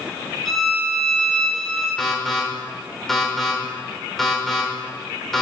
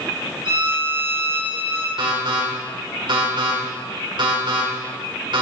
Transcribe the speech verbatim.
(no speech)